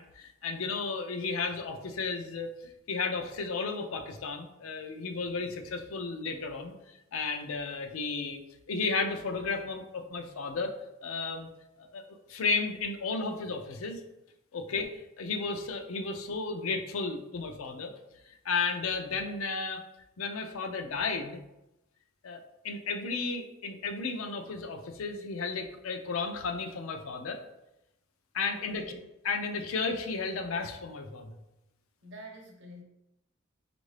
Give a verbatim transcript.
and you know he has offices. Uh, he had offices all over Pakistan. Uh, he was very successful later on, and uh, he he had the photograph of, of my father um, uh, framed in all of his offices. Okay, he was uh, he was so grateful to my father, and uh, then uh, when my father died, uh, in every in every one of his offices he held a, a Quran Khani for my father, and in the ch- and in the church he held a mass for my father. That is great.